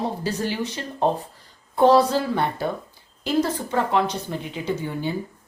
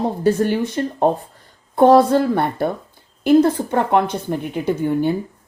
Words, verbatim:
of dissolution of causal matter in the supraconscious meditative union